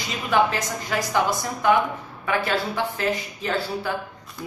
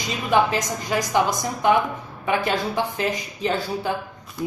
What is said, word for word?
da peça que já estava sentada para que a junta feche e a junta